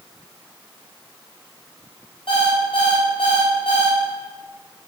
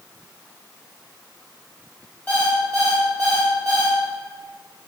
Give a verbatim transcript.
(no speech)